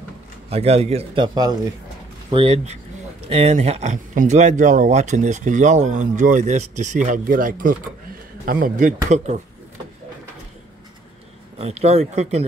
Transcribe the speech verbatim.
I got to get stuff out of the fridge. And I'm glad y'all are watching this because y'all will enjoy this to see how good I cook. I'm a good cooker. I started cooking